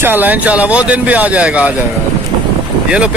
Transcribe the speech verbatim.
इंशाल्लाह इंशाल्लाह वो दिन भी आ जाएगा आ जाएगा। ये लो।